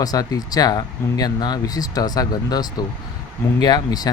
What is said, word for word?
वसाहतीच्या मुंग्यांना विशिष्ट असा गंध असतो. मुंग्या मिशांना